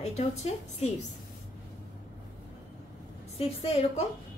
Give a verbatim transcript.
এটা হচ্ছে স্লিভস, স্লিভসে এরকম